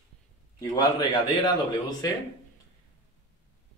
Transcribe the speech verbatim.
Igual regadera W C.